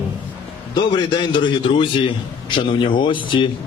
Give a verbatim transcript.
Добрий день, дорогі друзі, шановні гості,